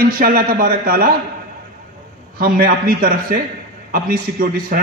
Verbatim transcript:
इंशाअल्लाह तबारक ताला हम मैं अपनी तरफ से अपनी सिक्योरिटी